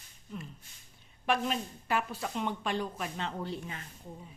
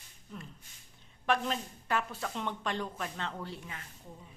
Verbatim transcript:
Mm. Pag nagtapos akong magpalukad, mauli na ako.